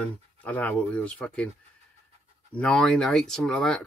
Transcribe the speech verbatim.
I don't know what it was, fucking nine, eight, something like that.